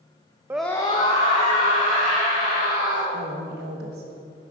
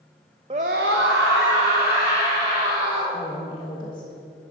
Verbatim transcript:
Oh, Dios.